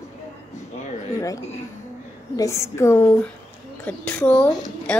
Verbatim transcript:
Alright. Right. Let's go. Control L.